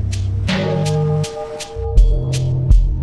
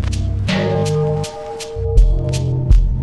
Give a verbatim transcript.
(no speech)